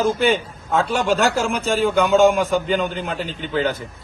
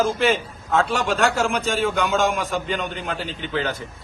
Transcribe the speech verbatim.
રૂપે આટલા બધા કર્મચારીઓ ગામડાઓમાં સભ્ય નોંધણી માટે નીકળી પડ્યા છે।